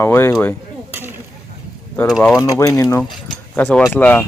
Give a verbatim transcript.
होय होय. तर भावांनो बहिणींनो कसा वाचला